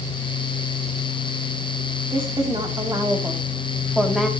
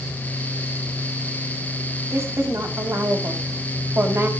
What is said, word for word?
This is not allowable for man.